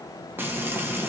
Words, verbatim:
(no speech)